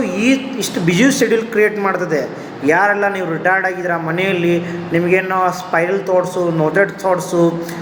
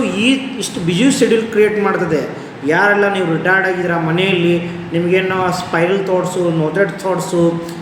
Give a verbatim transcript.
ಈ ಇಷ್ಟು busy schedule create ಮಾಡ್ತದೆ. ಯಾರೆಲ್ಲ ನೀವು ರಿಟೈರ್ಡ್ ಆಗಿದ್ದೀರಾ, ಮನೆಯಲ್ಲಿ ನಿಮಗೇನೋ ಸ್ಪೈರಲ್ ಥಾಟ್ಸು, ನೋಟೆಡ್ ಥಾಟ್ಸು,